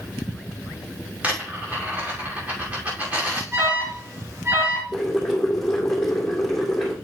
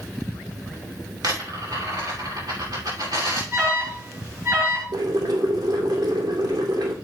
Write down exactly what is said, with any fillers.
(no speech)